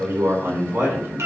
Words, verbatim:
You are uninvited.